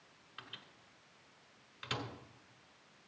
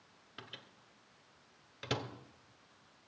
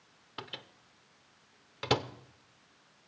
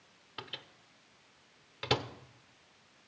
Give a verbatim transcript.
(no speech)